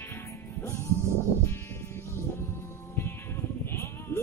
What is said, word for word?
(no speech)